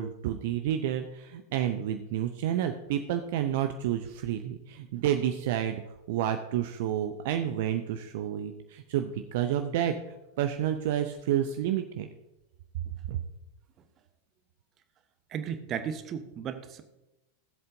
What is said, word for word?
to the reader. And with news channel, people cannot choose freely. They decide what to show and when to show it. So because of that, personal choice feels limited. Agree, that is true. But